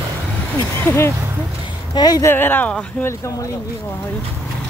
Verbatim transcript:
Ej, de veras, byli tam malí vývahy.